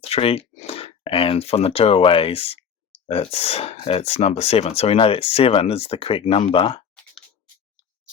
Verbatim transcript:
three, and from the two aways it's it's number seven. So we know that seven is the correct number